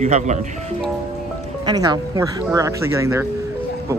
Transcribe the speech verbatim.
you have learned. Anyhow, we're, we're actually getting there. But